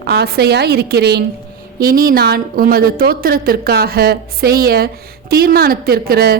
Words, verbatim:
ஆசையாயிருக்கிறேன். இனி நான் உமது தோத்திரத்திற்காக செய்ய தீர்மானித்திருக்கிற